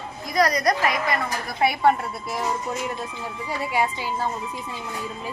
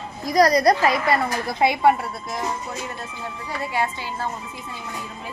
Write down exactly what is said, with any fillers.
இது அதே தான் ஃப்ரை பேன் உங்களுக்கு ஃப்ரை பண்ணுறதுக்கு ஒரு பொரியல் ரசங்கிறதுக்கு அதே கேஸ்ட் அயன் தான் உங்களுக்கு சீசனிங் பண்ண இரும்புலே